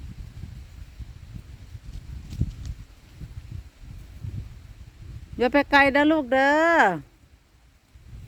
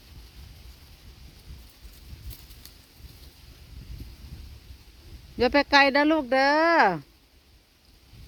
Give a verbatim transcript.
อย่าไปไกลเด้อลูกเด้อ